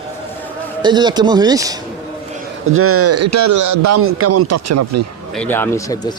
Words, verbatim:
এই যে একটা মহিষ, যে এটার দাম কেমন চাচ্ছেন আপনি? এটা আমি